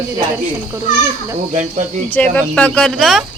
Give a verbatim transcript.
दर्शन करून घेतलं. जय बाप्पा कर